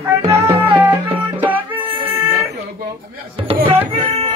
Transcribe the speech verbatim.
Aláàánú tàbí tàbí.